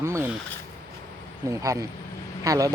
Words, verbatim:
สามหมื่นหนึ่งพันห้าร้อย